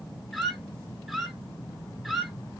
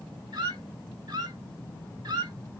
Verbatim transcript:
(no speech)